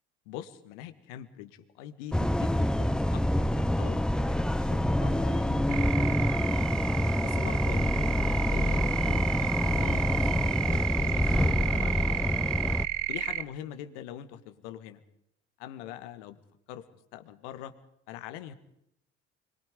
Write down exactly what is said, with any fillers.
بُص، مناهج كامبريدج وIB تقريبًا أصلًا أصلًا بتعتمد على الدراسة الشخصية تبعكم، ودي حاجة مهمة جدًا لو أنتم هتفضلوا هنا، أمّا بقى لو بتفكّروا في مستقبل برّه، فالعالم